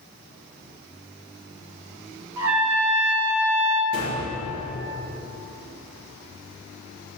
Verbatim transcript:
(no speech)